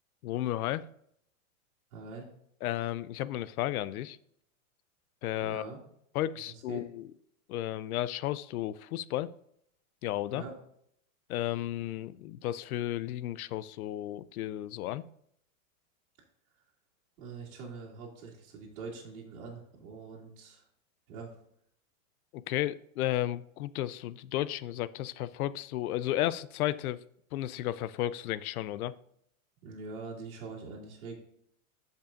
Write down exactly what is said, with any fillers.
Romeo, hi. Hi. Ähm, ich habe mal eine Frage an dich. Ja, was Verfolgst geht? du, ähm, ja, schaust du Fußball? Ja, oder? Ja, Ähm, was für Ligen schaust du dir so an? äh, ich schaue mir hauptsächlich so die deutschen Ligen an und ja, Okay, ähm, gut, dass du die Deutschen gesagt hast. Verfolgst du, also erste, zweite Bundesliga verfolgst du, denke ich schon, oder? ja, die schaue ich eigentlich regelmäßig.